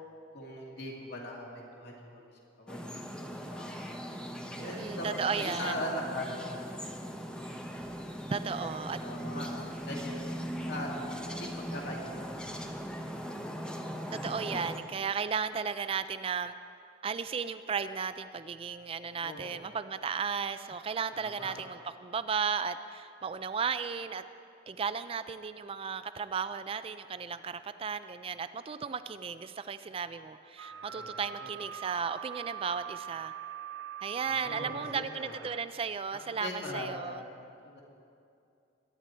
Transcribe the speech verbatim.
kung hindi ko ba naapektuhan yung isa ko. Hmm, Pero totoo yan. sana lang Totoo at ganyan, ah, hindi magkakaisa. totoo yan. Kaya kailangan talaga natin na alisin yung pride natin, pagiging ano natin, Oo, mapagmataas. So, kailangan talaga nating magpakumbaba at maunawain at igalang natin din yung mga katrabaho natin, yung kanilang karapatan, ganyan. At matutong makinig. Gusto ko yung sinabi mo. Matuto tayong makinig sa opinyon ng bawat isa. Ayan, alam mo, ang dami ko natutunan sa'yo. Ayun, Salamat sa'yo. salamat.